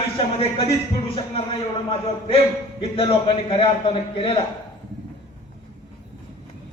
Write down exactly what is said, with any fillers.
आयुष्यामध्ये कधीच फेडू शकणार नाही एवढं माझ्यावर प्रेम इथल्या लोकांनी खऱ्या अर्थाने केलेला.